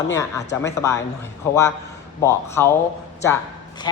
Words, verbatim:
เนี่ยอาจจะไม่สบายหน่อยเพราะว่าเบาะเขาจะ